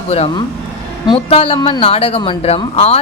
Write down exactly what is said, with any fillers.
புரம் முத்தாலம்மன் நாடக மன்றம்,